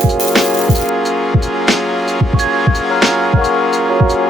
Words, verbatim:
(no speech)